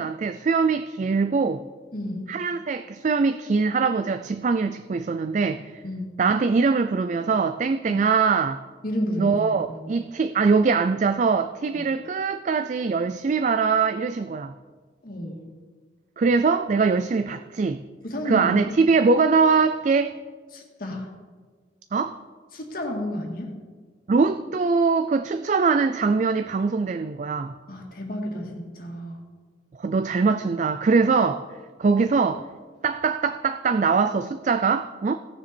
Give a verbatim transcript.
나한테 수염이 길고 음, 하얀색 수염이 긴 할아버지가 지팡이를 짚고 있었는데 음. 나한테 이름을 부르면서 땡땡아 이름 부르는 거야. 너 이 티, 아 여기 앉아서 티비를 끝까지 열심히 봐라 이러신 거야. 어, 그래서 내가 열심히 봤지. 그 안에 부상당했나? 티비에 뭐가 나왔게? 숫자. 어? 숫자 나온 거 아니야? 로또 그 추첨하는 장면이 방송되는 거야. 아, 대박이다, 진짜. 어, 너 잘 맞춘다. 그래서 거기서 딱딱딱딱딱 나왔어, 숫자가. 어?